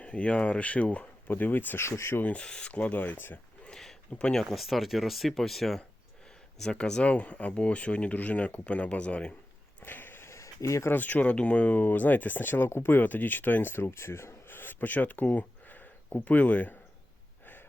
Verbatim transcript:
я вирішив подивитися, що, що він складається. Ну, понятно, стартер розсипався, заказав, або сьогодні дружина купить на базарі. І якраз вчора думаю, знаєте, спочатку купив, а тоді читаю інструкцію. Спочатку купили,